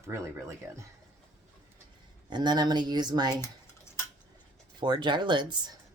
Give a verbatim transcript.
Really, really good. And then I'm going to use my four jar lids